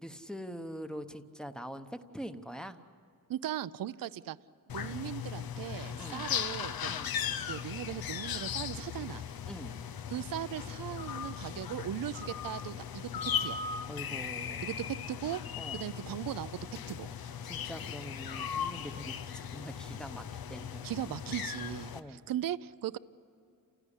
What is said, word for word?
뉴스로 진짜 나온 팩트인 거야? 그러니까 거기까지가 농민들한테 쌀을 농협에는 농민들은 쌀을 사잖아. 응. 그 쌀을 사는 가격을 올려주겠다도 이것도 팩트야. 어이구. 이것도 팩트고 어. 그다음에 그 광고 나온 것도 팩트고. 진짜 그러면 국민들 되게 정말 기가 막히대. 기가 막히지. 어. 근데 거기까